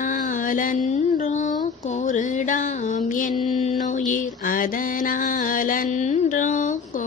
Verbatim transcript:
அதனாலன்றோ குருடாம் என்னுயிர் அதனாலன்றோ